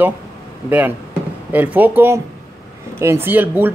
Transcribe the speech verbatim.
Vean, el foco en sí, el bulbo